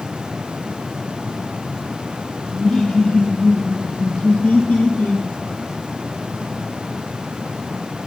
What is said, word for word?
(no speech)